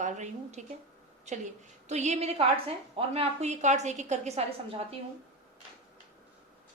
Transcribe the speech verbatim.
डाल रही हूँ, ठीक है। चलिए, तो ये मेरे कार्ड्स हैं और मैं आपको ये कार्ड्स एक एक करके सारे समझाती हूँ।